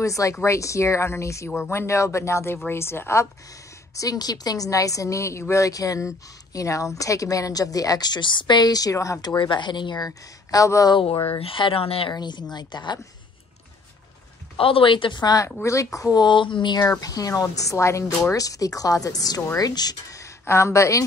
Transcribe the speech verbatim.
It was like right here underneath your window, but now they've raised it up so you can keep things nice and neat. You really can, you know, take advantage of the extra space. You don't have to worry about hitting your elbow or head on it or anything like that. All the way at the front, really cool mirror paneled sliding doors for the closet storage. Um, but in